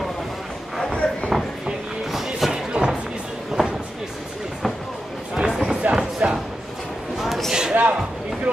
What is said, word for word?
Brava,